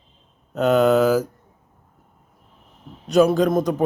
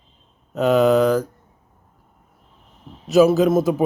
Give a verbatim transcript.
জঙ্গের মতো